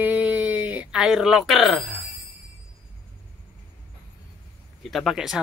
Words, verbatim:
air loker. Kita pakai